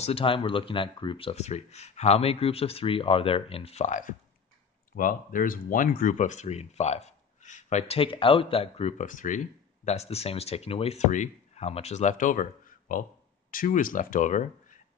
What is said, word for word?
of the time we're looking at groups of three. How many groups of three are there in five? Well, there's one group of three in five. If I take out that group of three, that's the same as taking away three. How much is left over? Well, two is left over,